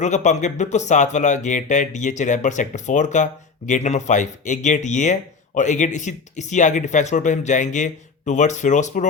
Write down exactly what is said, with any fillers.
Petrol का pump के बिल्कुल साथ वाला गेट है डीएच रैबर सेक्टर फोर का, गेट नंबर फाइव। एक गेट ये है और एक गेट इसी इसी आगे डिफेंस रोड पे हम जाएंगे टूवर्ड्स फिरोजपुर रोड।